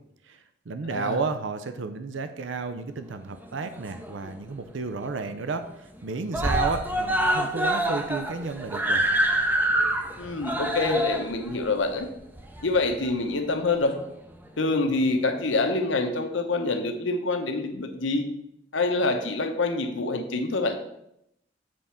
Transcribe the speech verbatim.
Lãnh đạo á, họ sẽ thường đánh giá cao những cái tinh thần hợp tác nè và những cái mục tiêu rõ ràng nữa đó. Miễn làm sao á mà bạn không có quá phô trương cá nhân là được rồi. Ừm, ô để mình hiểu rồi bạn ạ. Như vậy thì mình yên tâm hơn rồi. Thường thì các dự án liên ngành trong cơ quan nhà nước liên quan đến lĩnh vực gì? Hay là chỉ loanh quanh nhiệm vụ hành chính thôi bạn?